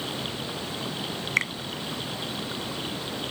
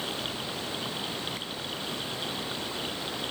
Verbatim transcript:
(no speech)